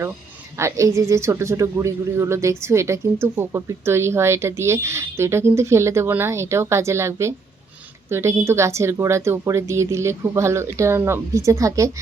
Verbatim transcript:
আর এই যে যে ছোট ছোট গুড়ি গুড়িগুলো দেখছো, এটা কিন্তু কোকোপিট তৈরি হয় এটা দিয়ে। তো এটা কিন্তু ফেলে দেবো না, এটাও কাজে লাগবে। তো এটা কিন্তু গাছের গোড়াতে উপরে দিয়ে দিলে খুব ভালো, এটা ভিজে থাকে।